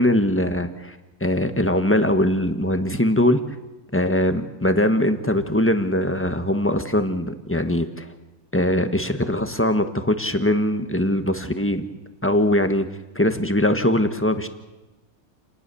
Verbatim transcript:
ال- آه، العمال او المهندسين دول، آه، مادام انت بتقول ان آه، هم اصلا يعني آه، الشركات الخاصة ما بتاخدش من المصريين، او يعني في ناس مش بيلاقوا شغل بسبب